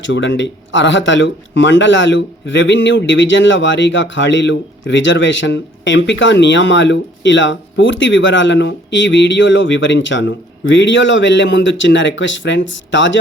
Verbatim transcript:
చూడండి. అర్హతలు, మండలాలు, రెవెన్యూ డివిజన్ల వారీగా ఖాళీలు, రిజర్వేషన్, ఎంపిక నియమాలు, ఇలా పూర్తి వివరాలను ఈ వీడియోలో వివరించాను. వీడియోలో వెళ్లే ముందు చిన్న రిక్వెస్ట్ ఫ్రెండ్స్, తాజా